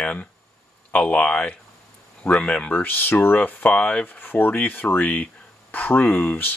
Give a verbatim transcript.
man, a lie. Remember, Surah five forty-three proves